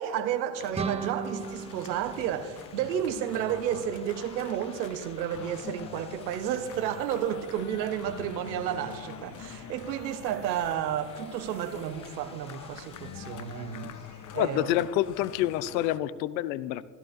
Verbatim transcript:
Aveva, ci aveva già visti sposati, era, da lì mi sembrava di essere, invece che a Monza, mi sembrava di essere in qualche paese strano dove ti combinano i matrimoni alla nascita, e quindi è stata tutto sommato una buffa, una buffa situazione. Guarda, ti racconto anch'io una storia molto bella in braccio.